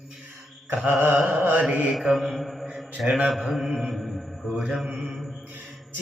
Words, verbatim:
കാലികം ക്ഷണഭംഗുരം